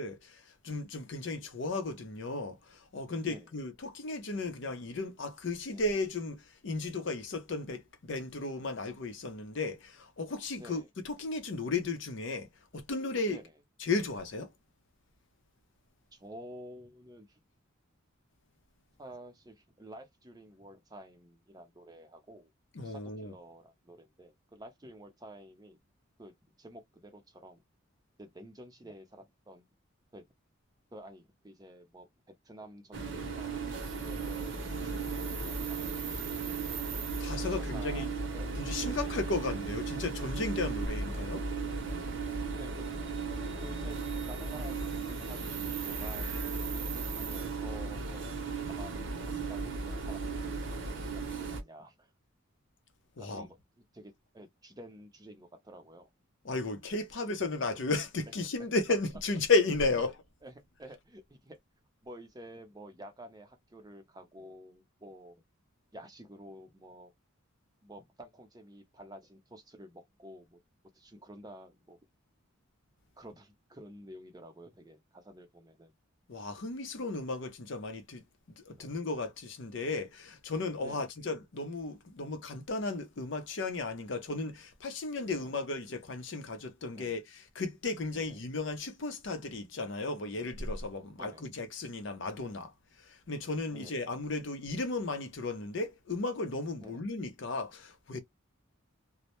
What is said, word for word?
좀, 좀 굉장히 좋아하거든요. 어, 근데 그 토킹 헤즈는 그냥 이름, 아, 그 시대에 좀 인지도가 있었던 밴- 밴드로만 알고 있었는데, 어, 혹시 그, 네네. 그 토킹 헤즈 노래들 중에 어떤 노래 네네. 제일 좋아하세요? 저는 사실 Life During Wartime이란 노래하고 사이코 오, 킬러라는 노래인데 그 Life During Wartime이 그 제목 그대로처럼 이제 냉전 시대에 살았던 그, 그 아니 그 이제 뭐 베트남 전쟁이나 그 시대에 살았던 가사가 굉장히, 굉장히 여사들 심각할 것 같네요. 진짜 전쟁에 대한 노래인가요? 네네. 그 이제 나라가 전쟁하기 전날 북한에서 이제 가만히 있으라고 했던 사람들이 어떻게 되느냐 그 그런 와, 거 되게 예, 주된 주제인 것 같더라고요. 아이고, 케이팝에서는 아주 듣기 힘든 주제이네요. 이게 뭐 이제 뭐 야간에 학교를 가고 뭐 야식으로 뭐 뭐 땅콩잼이 발라진 토스트를 먹고 뭐, 뭐 대충 그런다 뭐 그러던 그런 내용이더라고요. 되게 가사들 보면은 와, 흥미스러운 음악을 진짜 많이 듣, 듣는 것 같으신데, 저는, 어, 와, 네네. 진짜 너무, 너무 간단한 음악 취향이 아닌가. 저는 팔십 년대 음악을 이제 관심 가졌던 게, 그때 굉장히 네, 유명한 슈퍼스타들이 있잖아요. 뭐, 예를 들어서, 뭐, 네네, 마이클 잭슨이나 마도나. 근데 저는 이제 네네, 아무래도 이름은 많이 들었는데, 음악을 너무 네네, 모르니까, 왜